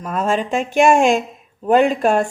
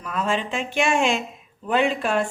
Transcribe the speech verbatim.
महाभारत क्या है? वर्ल्ड का